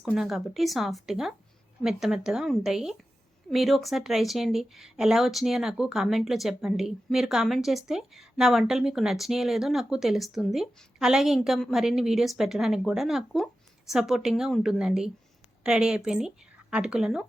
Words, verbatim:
కున్నాం కాబట్టి సాఫ్ట్గా మెత్త మెత్తగా ఉంటాయి. మీరు ఒకసారి ట్రై చేయండి, ఎలా వచ్చినాయో నాకు కామెంట్లో చెప్పండి. మీరు కామెంట్ చేస్తే నా వంటలు మీకు నచ్చినాయో లేదో నాకు తెలుస్తుంది. అలాగే ఇంకా మరిన్ని వీడియోస్ పెట్టడానికి కూడా నాకు సపోర్టింగ్గా ఉంటుందండి. రెడీ అయిపోయినాయి అటుకులను